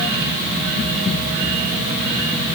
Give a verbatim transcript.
(no speech)